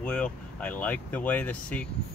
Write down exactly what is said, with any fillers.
wheel. I like the way the seat